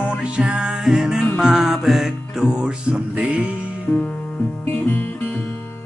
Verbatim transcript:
Gonna shine in my back door someday.